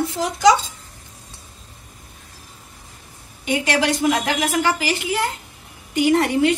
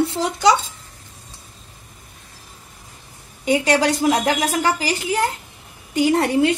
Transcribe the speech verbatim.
सोच को एक टेबल स्पून अदरक लहसुन का पेस्ट लिया है, तीन हरी मिर्च